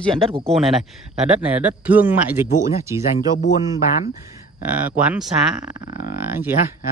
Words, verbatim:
Diện đất của cô này này là đất này là đất thương mại dịch vụ nhé, chỉ dành cho buôn bán, uh, quán xá anh chị ha.